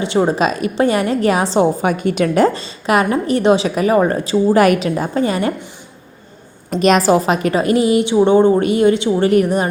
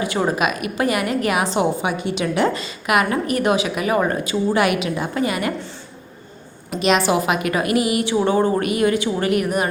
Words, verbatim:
ഒഴിച്ചു കൊടുക്കുക. ഇപ്പം ഞാൻ ഗ്യാസ് ഓഫാക്കിയിട്ടുണ്ട്, കാരണം ഈ ദോശക്കല്ല് ചൂടായിട്ടുണ്ട്. അപ്പം ഞാൻ ഗ്യാസ് ഓഫാക്കിയിട്ടോ. ഇനി ഈ ചൂടോടുകൂടി ഈ ഒരു ചൂടിലിരുന്ന്